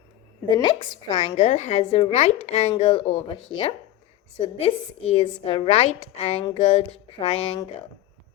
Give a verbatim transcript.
The next triangle has a right angle over here. So this is a right angled triangle.